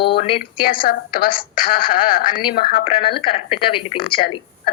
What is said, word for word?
నిత్య సత్వస్థ అన్ని మహాప్రాణాలు కరెక్ట్ గా వినిపించాలి.